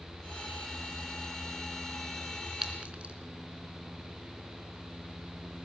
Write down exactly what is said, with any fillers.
(no speech)